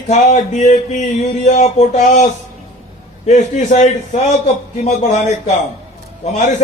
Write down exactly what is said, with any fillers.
खाद, DAP, urea, potash, pesticide सब कीमत बढ़ाने का काम हमारे